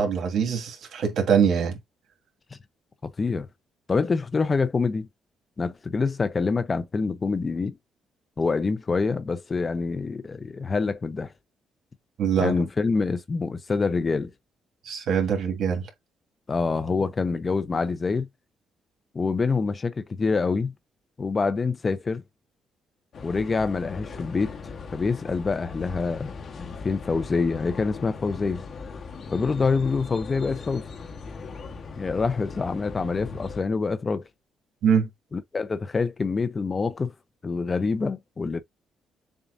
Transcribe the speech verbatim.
عبد العزيز في حتة تانية يعني. خطير. طب انت شفت له حاجه كوميدي؟ انا كنت لسه هكلمك عن فيلم كوميدي دي، هو قديم شويه بس يعني هلك من الضحك. لا كان لا. فيلم اسمه الساده الرجال. السيدة الرجال. اه هو كان متجوز مع علي زايد، وبينهم مشاكل كتيره قوي، وبعدين سافر ورجع ما لقاهاش في البيت، فبيسأل بقى اهلها فين فوزيه، هي كان اسمها فوزيه، فبيردوا عليه بيقولوا فوزيه بقت فوزي. هي راحت عملت عمليه في القصر يعني وبقت راجل. مم. ولك أن تتخيل كمية المواقف الغريبة واللي